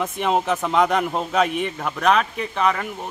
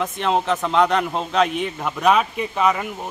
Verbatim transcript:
समस्याओं का समाधान होगा, ये घबराहट के कारण वो